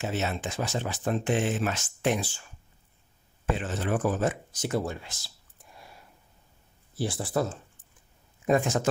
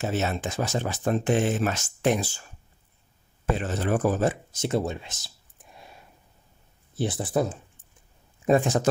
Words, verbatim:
que había antes. Va a ser bastante más tenso. Pero desde luego que volver sí que vuelves. Y esto es todo. Gracias a todos.